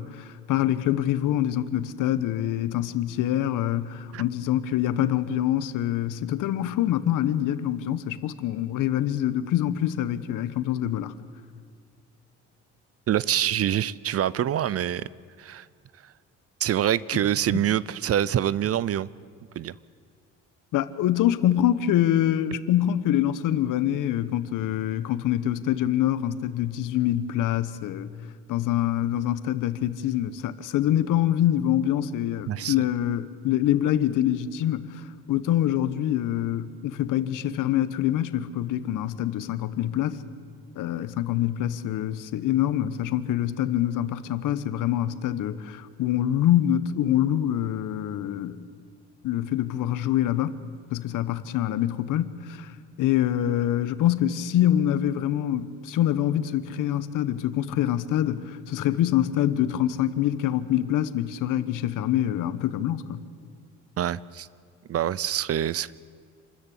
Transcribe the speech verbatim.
par les clubs rivaux en disant que notre stade est un cimetière, euh, en disant qu'il n'y a pas d'ambiance. euh, C'est totalement faux. Maintenant, à Lille, il y a de l'ambiance et je pense qu'on rivalise de plus en plus avec, euh, avec l'ambiance de Bollard. Là, tu, tu vas un peu loin, mais c'est vrai que c'est mieux, ça, ça va de mieux en mieux, on peut dire. Bah, autant je comprends que je comprends que les Lensois nous vannaient euh, quand, euh, quand on était au Stadium Nord, un stade de dix-huit mille places, euh, dans un, dans un stade d'athlétisme. Ça, ça donnait pas envie niveau ambiance et euh, Merci. le- les, les blagues étaient légitimes. Autant aujourd'hui, euh, on fait pas guichet fermé à tous les matchs, mais faut pas oublier qu'on a un stade de cinquante mille places. Euh, cinquante mille places, euh, c'est énorme, sachant que le stade ne nous appartient pas. C'est vraiment un stade euh, où on loue notre, où on loue euh, le fait de pouvoir jouer là-bas, parce que ça appartient à la métropole. Et euh, je pense que si on avait vraiment, si on avait envie de se créer un stade et de se construire un stade, ce serait plus un stade de trente-cinq mille, quarante mille places, mais qui serait à guichet fermé, euh, un peu comme Lens, quoi. Ouais. Bah ouais, ce serait,